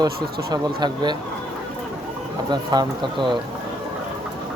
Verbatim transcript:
সুস্থ সবল থাকবে, আপনার ফার্ম তত